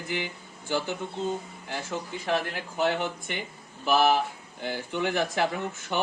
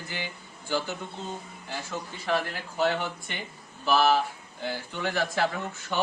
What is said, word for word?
যে যতটুকু শক্তি সারাদিনে ক্ষয় হচ্ছে বা চলে যাচ্ছে আপনারা খুব